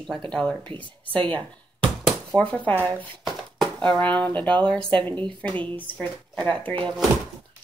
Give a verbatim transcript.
like a dollar a piece. So yeah, four for five, around a dollar seventy for these. For I got three of them.